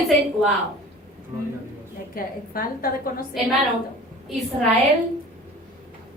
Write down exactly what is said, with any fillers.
Wow. Le falta de conocer. Hermano, Israel